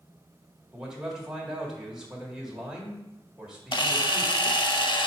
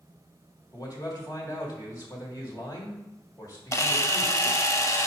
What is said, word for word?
But what you have to find out is whether he is lying or speaking the truth.